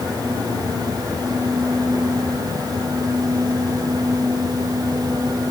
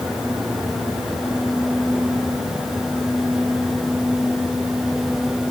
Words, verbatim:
(no speech)